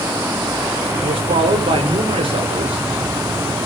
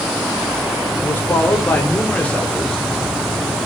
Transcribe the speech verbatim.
It was followed by numerous others,